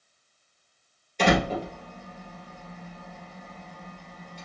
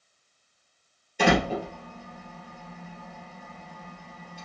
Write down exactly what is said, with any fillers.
(no speech)